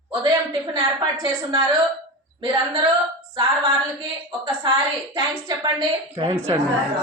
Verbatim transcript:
ఉదయం టిఫిన్ ఏర్పాటు చేస్తున్నారు. మీరందరూ సార్ వాళ్ళకి ఒక్కసారి థ్యాంక్స్ చెప్పండి.